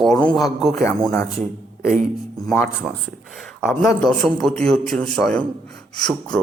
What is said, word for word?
কর্মভাগ্য কেমন আছে এই মার্চ মাসে। আপনার দশমপতি হচ্ছেন স্বয়ং শুক্র।